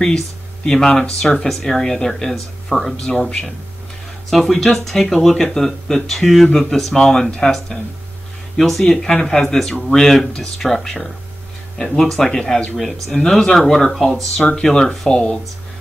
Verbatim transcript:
increase the amount of surface area there is for absorption. So if we just take a look at the, the tube of the small intestine, you'll see it kind of has this ribbed structure. It looks like it has ribs, and those are what are called circular folds